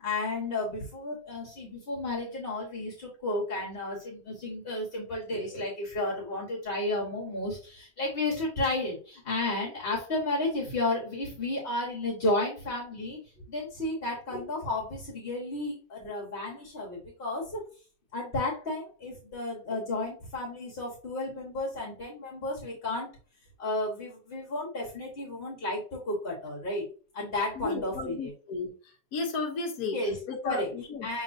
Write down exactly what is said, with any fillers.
And uh, before uh, see before marriage and all, we used to cook and uh, sim- uh, sim- uh, simple dish, like if you are want to try uh, momos, like we used to try it. And after marriage, if you are if we are in a joint family, then see that kind of hobbies really uh, vanish away, because at that time, if the uh, joint family is of twelve members and ten members, we can't uh, we, we won't definitely we won't like to cook at all, right, at that point Yes, of period. obviously. Yes, obviously. Yes, Like, uh, correct. yes.